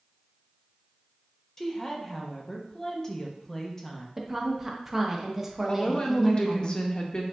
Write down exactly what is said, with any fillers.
She had, however, plenty of playtime. It probably pa pride in this poor Although lady, Emily her mother. Dickinson had been